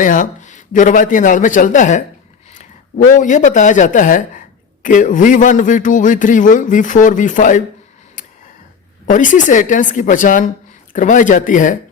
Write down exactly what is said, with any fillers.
यहाँ जो रवायती अंदाज में चलता है वो ये बताया जाता है कि we one we to we three we four V five और इसी से टेंस की पहचान करवाई जाती है।